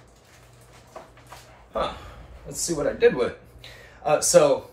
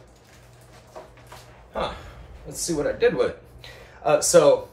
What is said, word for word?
Huh, let's see what I did with it. Uh, so